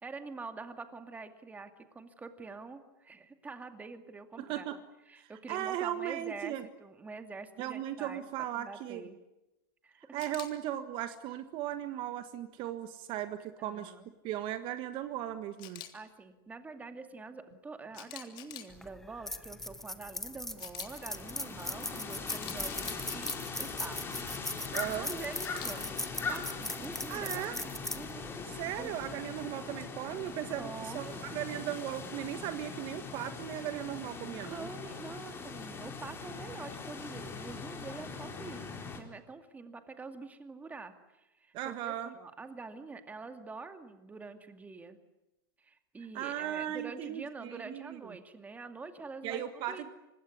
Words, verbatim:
Era animal, dava pra comprar e criar aqui como escorpião. Tava dentro, eu comprava. Eu queria é, montar um exército, um exército realmente de animais. Realmente eu vou falar que... É, realmente eu acho que o único animal, assim, que eu saiba que come escorpião é a galinha da Angola mesmo. Ah, sim. Na verdade, assim, as, to, a galinha da Angola, porque eu tô com a galinha da Angola, a galinha normal, com dois, três ovos e papo. Ah, é? Sério? A galinha normal também come? Eu pensava que só a galinha da Angola. Eu nem sabia que nem o pato nem a galinha normal comia. Não, não, o pato é o melhor de todos eles. O vizinho dele é só fino. Não é tão fino pra pegar os bichinhos no buraco. Porque, uhum. assim, ó, as galinhas, elas dormem durante o dia. E ah, é, durante entendi. o dia não, durante a noite, né? À noite elas... E aí o pato...